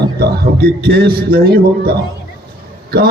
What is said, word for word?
क्योंकि केस नहीं होता।